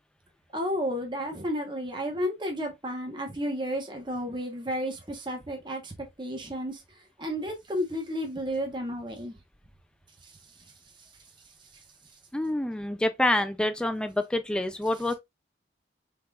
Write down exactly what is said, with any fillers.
Oh, definitely. I went to Japan a few years ago with very specific expectations and it completely blew them away. Mm, Japan, that's on my bucket list. What was